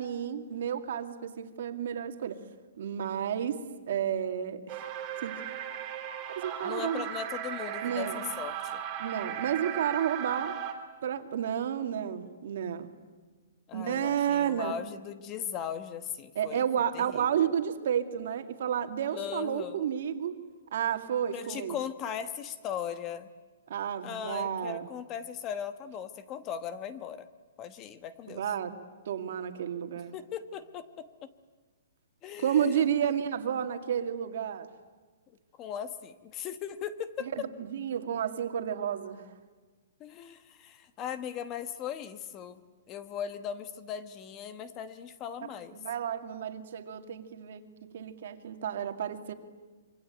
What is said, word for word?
mim, meu caso específico, foi a melhor escolha. Mas, é... Não é, pra, não é todo mundo que dá essa sorte. Não, mas o cara roubar... Pra... Não, não, não. Ai, não, o auge do desauge, assim. Foi, é, é, o, é o auge do despeito, né? E falar, Deus uhum. falou comigo. Ah, foi. Pra eu foi. te contar essa história. Ah, Ai, quero contar essa história. Ela tá bom, você contou, agora vai embora. Pode ir, vai com Deus. Vá tomar naquele lugar. Como diria minha avó naquele lugar. Com lacinho. Redondinho, com lacinho cor-de-rosa. Ai, amiga, mas foi isso. Eu vou ali dar uma estudadinha e mais tarde a gente fala mais. Vai lá, que meu marido chegou, eu tenho que ver o que, que ele quer, que ele tá, era aparecer.